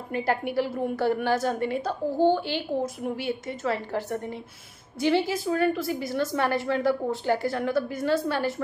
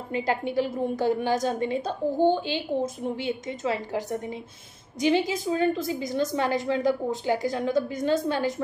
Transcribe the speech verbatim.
अपने technical groom करना चाहते हैं तो वो ये कोर्स नूं भी इत्थे ज्वाइन कर सकते हैं। जिवें कि स्टूडेंट तुसीं बिजनेस मैनेजमेंट का कोर्स लैके जाते हो तो बिजनेस मैनेजमेंट